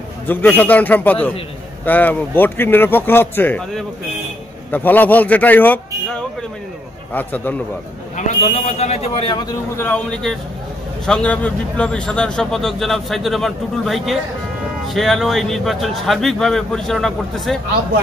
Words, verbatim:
যুগ্ম সাধারণ সম্পাদক। তা ভোট কি নিরপেক্ষ হচ্ছে? তা ফলাফল যেটাই হোক। আচ্ছা, ধন্যবাদ। আমরা ধন্যবাদ জানাইতে পারি আমাদের উপজেলা আওয়ামী লীগের সংগ্রামী বিপ্লবী সাধারণ সম্পাদক জনাব সাইদুর রহমান টুটুল ভাইকে। সে হলো এই নির্বাচন সার্বিকভাবে পরিচালনা করতেছে।